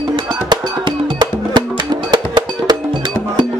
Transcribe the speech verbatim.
(no speech)